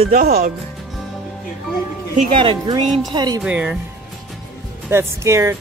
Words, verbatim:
The dog. He got a green teddy bear that's scared.